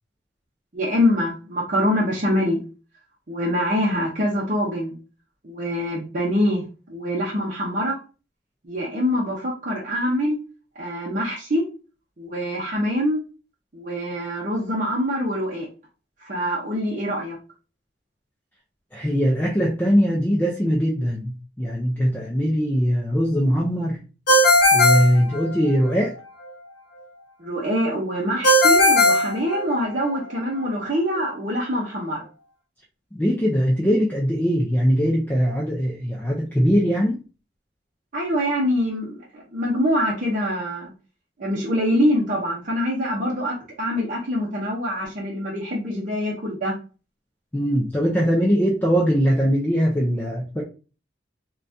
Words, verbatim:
يا اما مكرونه بشاميل ومعاها كذا طاجن وبانيه ولحمه محمره، يا اما بفكر اعمل محشي وحمام ورز معمر ورقاق. فقولي ايه رايك؟ هي الأكلة التانية دي دسمة جدا، يعني انت هتعملي رز معمر وانت قلتي رقاق. رقاق ومحشي وحمام، وهزود كمان ملوخيه ولحمه محمره. ليه كده؟ انت جايلك قد ايه؟ يعني جايلك عدد عدد كبير يعني؟ ايوه يعني مجموعه كده، مش قليلين طبعا، فانا عايزه برضو أك- اعمل اكل متنوع عشان اللي ما بيحبش ده ياكل ده. امم طب انت هتعملي ايه الطواجن اللي هتعمليها في ال-